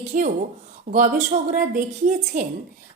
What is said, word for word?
দেখেও গবেষকরা দেখিয়েছেন